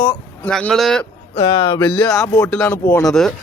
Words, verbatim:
ഞങ്ങൾ വലിയ ആ ബോട്ടിലാണ് പോണത്.